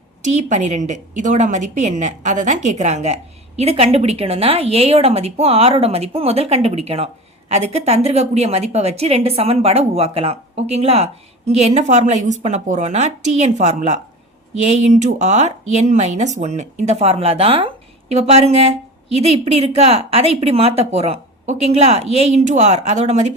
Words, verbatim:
D பன்னிரெண்டு இதோட மதிப்பு என்ன அதை தான் கேட்குறாங்க. இது கண்டுபிடிக்கணும்னா ஏயோட மதிப்பும் ஆரோட மதிப்பும் முதல் கண்டுபிடிக்கணும். அதுக்கு தந்திருக்கக்கூடிய மதிப்பை வச்சு ரெண்டு சமன்பாடை உருவாக்கலாம். ஓகேங்களா? இங்கே என்ன ஃபார்முலா யூஸ் பண்ண போறோம்னா TN formula, A into R N minus ஒன்று. இந்த ஃபார்முலா தான். இப்போ பாருங்க, இது இப்படி இருக்கா, அதை இப்படி மாற்ற போறோம். ஓகேங்களா? ஏ இன்டூ ஆர் அதோட மதிப்பு